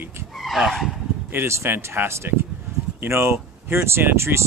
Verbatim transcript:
Oh, it is fantastic. You know, here at Santa Teresa,